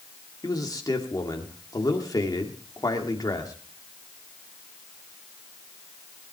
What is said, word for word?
She was a stiff woman, a little faded, quietly dressed.